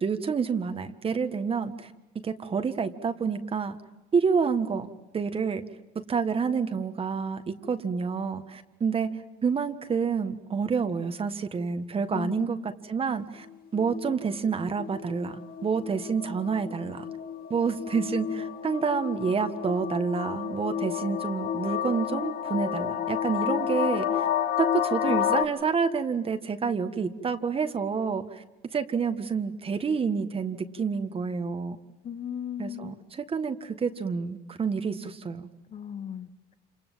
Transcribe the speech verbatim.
요청이 좀 많아요. 예를 들면 이게 거리가 있다 보니까 필요한 것들을 부탁을 하는 경우가 있거든요. 근데 그만큼 어려워요 사실은. 별거 아닌 것 같지만 뭐 "좀 대신 알아봐 달라." 뭐 "대신 전화해 달라." 뭐 "대신 상담 예약 넣어 달라." 뭐 "대신 좀 물건 좀 보내 달라." 약간 이런 게 자꾸 저도 일상을 살아야 되는데 제가 여기 있다고 해서 이제 그냥 무슨 대리인이 된 느낌인 거예요. 음. 그래서 최근엔 그게 좀 그런 일이 있었어요. 어.